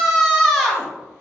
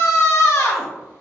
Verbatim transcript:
(no speech)